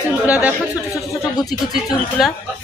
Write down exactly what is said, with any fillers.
চুলগুলা দেখো, ছোট ছোট ছোট কুচি কুচি চুলগুলা।